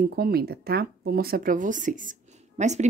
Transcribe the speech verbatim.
encomenda, tá? Vou mostrar pra vocês. Mas primeiro